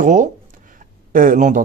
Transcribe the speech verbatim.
zéro, euh, l'onde